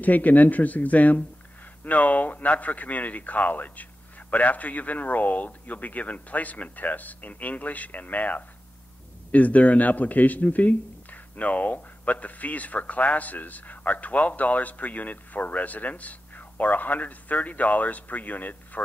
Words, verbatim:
take an entrance exam? No, not for community college. But after you've enrolled, you'll be given placement tests in English and math. Is there an application fee? No, but the fees for classes are twelve dollars per unit for residents or one hundred thirty dollars per unit for